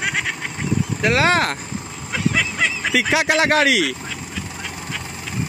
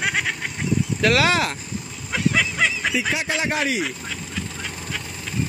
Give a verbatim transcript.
चला तीखा कला गाड़ी।